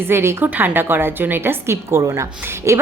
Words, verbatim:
ফ্রিজে রেখো ঠান্ডা করার জন্য, এটা স্কিপ করো না। এবার